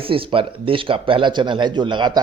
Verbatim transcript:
इस पर देश का पहला चैनल है जो लगातार